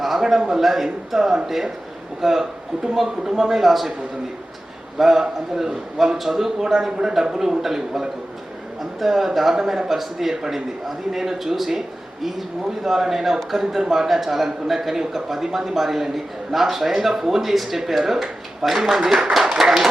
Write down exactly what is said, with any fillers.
ఆగడం వల్ల ఎంత అంటే ఒక కుటుంబం కుటుంబమే లాస్ అయిపోతుంది. అందులో వాళ్ళు చదువుకోవడానికి కూడా డబ్బులు ఉండలేవు వాళ్ళకు, అంత దారుణమైన పరిస్థితి ఏర్పడింది. అది నేను చూసి ఈ మూవీ ద్వారా నేను ఒక్కరిద్దరు మాట్లాడాలనుకున్నా, కానీ ఒక పది మంది మారిలండి. నాకు స్వయంగా ఫోన్ చేసి చెప్పారు పది మంది.